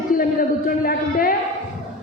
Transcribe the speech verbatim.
కుర్చీల మీద కూర్చొని లేకుంటే